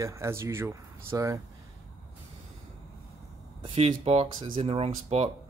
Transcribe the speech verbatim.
as usual. So the fuse box is in the wrong spot.